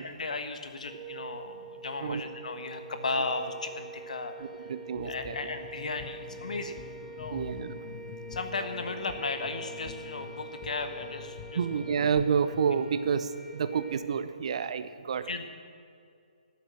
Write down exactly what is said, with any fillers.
అంటే I used to visit, you know, Jama Hmm. Masjid. You know, you have kebabs, chicken tikka, Everything is and, there. and, and biryani. It's amazing. You know, Yeah. sometimes in the middle of night, I used to just, you know, book the cab and just just go. Yeah, go for because the cook is good. Yeah, I got. And